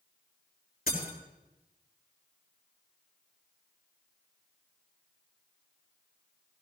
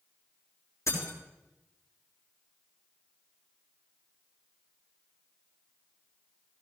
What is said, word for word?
(no speech)